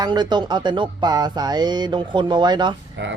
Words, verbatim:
ทางโดยตรงเอาแต่นกป่าสายดงคนมาไว้เนาะ